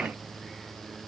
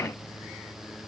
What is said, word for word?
(no speech)